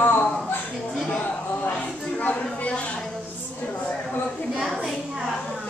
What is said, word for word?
Oh.